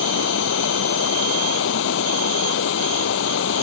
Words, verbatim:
(no speech)